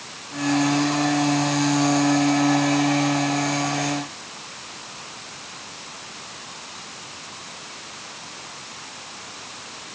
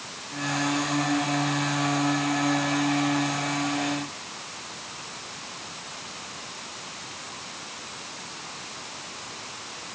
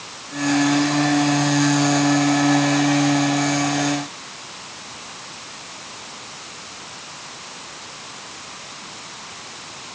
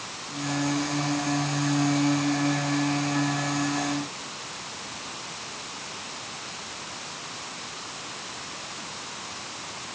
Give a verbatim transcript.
(no speech)